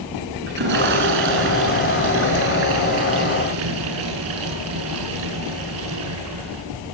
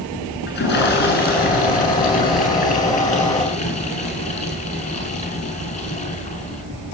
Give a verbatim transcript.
(no speech)